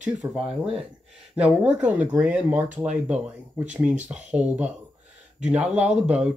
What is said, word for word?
two for violin. Now we're working on the Grand Martellet bowing, which means the whole bow. Do not allow the bow